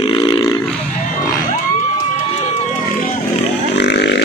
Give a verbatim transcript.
(no speech)